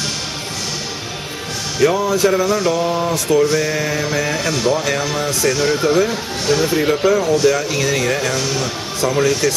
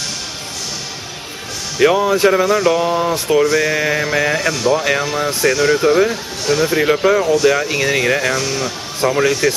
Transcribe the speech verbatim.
Ja, kjære venner, da står vi med enda en seniorutøver under friløpet, og det er ingen ringere enn Samuel Tisser.